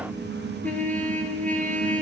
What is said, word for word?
(no speech)